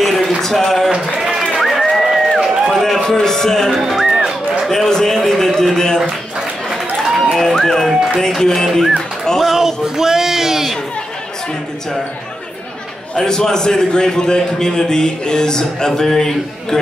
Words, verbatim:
Their guitar for that first set. That was Andy that did that. And uh, thank you, Andy. Well played! Sweet guitar. I just want to say the Grateful Dead community is a very great